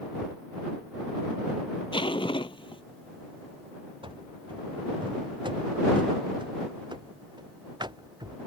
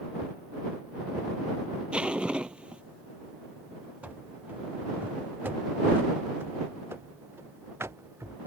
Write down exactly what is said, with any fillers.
(no speech)